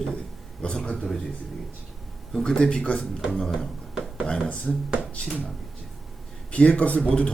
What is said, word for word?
여섯 칸 떨어져 있어야 되겠지. 그럼 그때 B값은 얼마가 나올 거야? 마이너스 칠이 나오겠지. B의 값을 모두